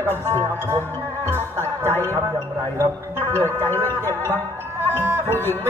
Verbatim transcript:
กับเสียคนตัดใจทำอย่างไรครับเกิดใจไม่เจ็บบ้างผู้หญิงไม่